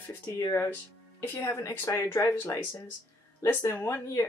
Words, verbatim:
fifty euros. If you have an expired driver's license, less than one year